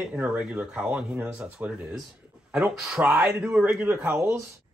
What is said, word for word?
in a regular cowl, and he knows that's what it is. I don't try to do irregular cowls.